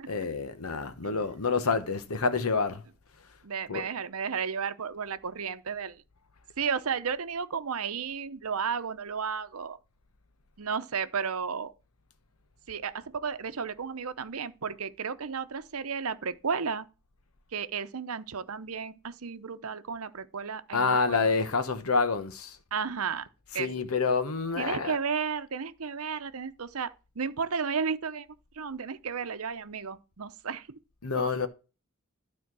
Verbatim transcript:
eh, nada, no lo, no lo saltes, déjate llevar. De- me Por- dejaré, me dejaré llevar por, por la corriente del... Sí, o sea, yo he tenido como ahí, lo hago, no lo hago, no sé, pero sí, hace poco, de hecho, hablé con un amigo también, porque creo que es la otra serie de la precuela, que él se enganchó también así brutal con la precuela, ay, no me Ah, la acuerdo. de House of Dragons. Ajá, es, Sí, pero... mm, tienes que ah, ver, tienes que verla, tienes, o sea, no importa que no hayas visto Game of Thrones, tienes que verla, yo, ay, amigo, no sé. no, no.